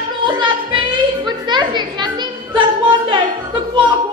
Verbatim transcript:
Rules, that's me! What's that, Kathy? That's Monday! The clock!